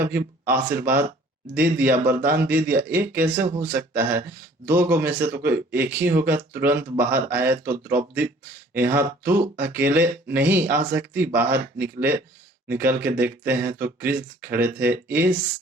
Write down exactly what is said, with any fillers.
भी आशीर्वाद दे दिया, वरदान दे दिया, एक कैसे हो सकता है? दो गो में से तो कोई एक ही होगा। तुरंत बाहर आए तो द्रौपदी, यहाँ तू अकेले नहीं आ सकती। बाहर निकले, निकल के देखते हैं तो कृष्ण खड़े थे। इस